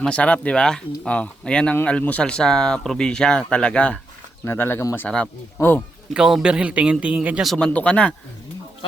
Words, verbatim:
Masarap, di ba? Mm. Oh, ayan ang almusal sa probinsya talaga, na talagang masarap. Oh, ikaw Berhel, tingin-tingin ka dyan, sumando ka na.